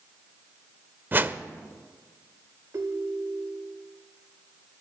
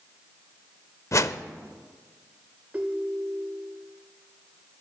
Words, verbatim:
(no speech)